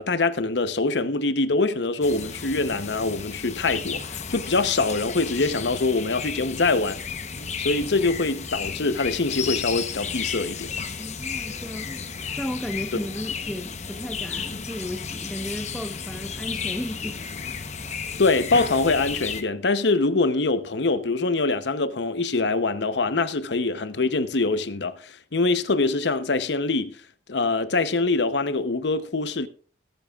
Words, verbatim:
大家可能的首选目的地都会选择说我们去越南啊，我们去泰国，就比较少人会直接想到说我们要去柬埔寨玩，所以这就会导致它的信息会稍微比较闭塞一点吧。但我感觉可能也不太敢自由行，感觉抱团安全一点。对，抱团会安全一点，但是如果你有朋友，比如说你有两三个朋友一起来玩的话，那是可以很推荐自由行的，因为特别是像在暹粒，呃，在暹粒的话，那个吴哥窟是